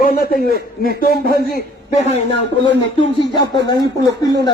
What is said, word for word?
Kung natin ni Tom Hanji, behind na tulong ni Tom si Japan, ang ipulog-pilong na